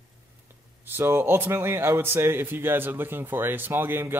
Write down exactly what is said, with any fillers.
So ultimately, I would say if you guys are looking for a small game gun,